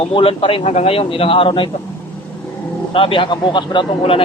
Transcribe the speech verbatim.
Umulan pa rin hanggang ngayon, ilang araw na ito. Sabi hanggang bukas pa daw itong ulan na